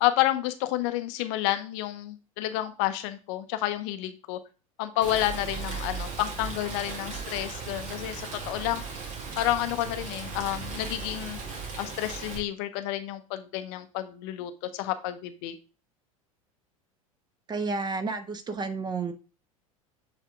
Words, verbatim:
ah, parang gusto ko na rin simulan yung talagang passion ko tsaka yung hilig ko. Pampawala na rin ng ano, pangtanggal na rin ng stress, gano'n. Kasi sa totoo lang, parang ano ko na rin, eh, um, nagiging, ah, stress reliever ko na rin yung 'pag ganiyang pagluluto tsaka pagbe-bake. Kaya nagustuhan mong